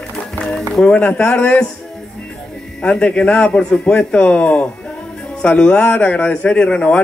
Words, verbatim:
Muy buenas tardes. Antes que nada, por supuesto, saludar, agradecer y renovar